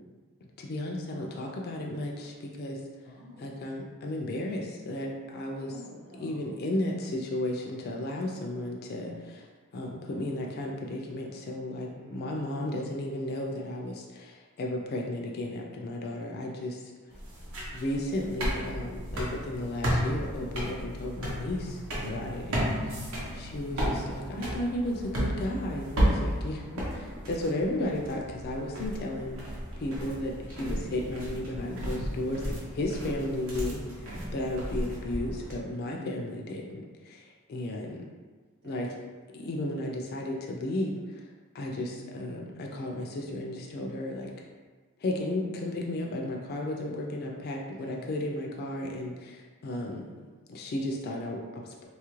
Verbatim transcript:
To be honest, I don't talk about it much because, like, I'm I'm embarrassed that I was even in that situation to allow someone to um, put me in that kind of predicament. So, like, my mom doesn't even know that I was ever pregnant again after my daughter. I just recently, um, like within the last year, opened up and told my niece about it. And she was just like, I thought he was a good guy. And I was like, yeah, that's what everybody thought because I wasn't telling people that he was hitting on me behind closed doors. His family knew that I was being abused, but my family didn't. And like, even when I decided to leave, I just, uh, I called my sister and just told her, like, hey, can you come pick me up? Like, my car wasn't working. I packed what I could in my car, and um, she just thought I, I was